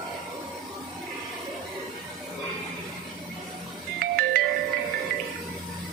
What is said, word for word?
(no speech)